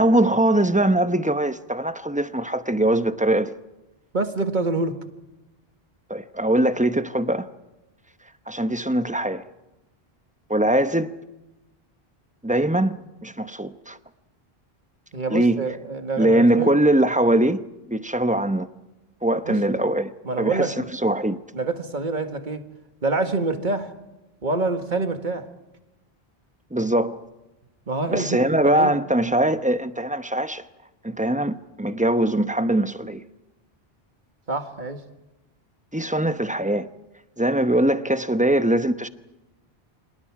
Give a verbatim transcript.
اول خالص بقى من قبل الجواز. طب انا ادخل ليه في مرحله الجواز بالطريقه دي؟ بس ده كنت عايز اقوله لك. طيب اقول لك ليه تدخل بقى. عشان دي سنه الحياه، والعازب دايما مش مبسوط. هي بص، ليه؟ لا لا لان كل لا. اللي حواليه بيتشغلوا عنه في وقت من ماشي. الاوقات، ما انا بقول فبيحس لك، نفسه وحيد. نجاة الصغيره قالت لك ايه؟ لا العاشر مرتاح ولا الخالي مرتاح. بالظبط. ما هو هي بس دي هنا بقى الطبيعي. انت مش عاي... انت هنا مش عاشق، انت هنا متجوز ومتحمل مسؤوليه. صح ماشي. دي سنه الحياه. زي ما بيقول لك كاس وداير لازم